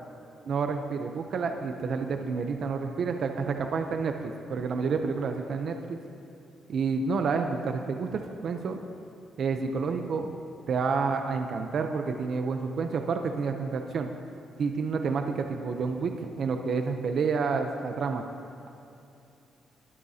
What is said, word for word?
No respires, búscala y te salís de primerita, no respires, hasta, hasta capaz está en Netflix, porque la mayoría de películas así están en Netflix. Y no, la ves, si te gusta el suspenso eh, psicológico, te va a encantar porque tiene buen suspenso y aparte tiene bastante acción. Y tiene una temática tipo John Wick en lo que es las peleas, la trama.